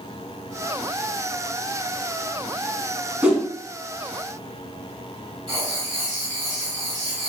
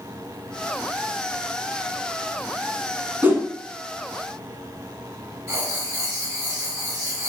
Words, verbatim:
(no speech)